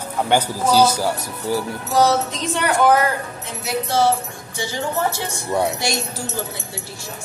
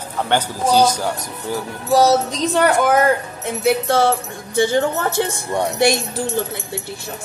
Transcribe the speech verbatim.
I messed with the well, G-Shocks, you feel me? Well, these are our Invicta digital watches. Right. They do look like the G-Shocks.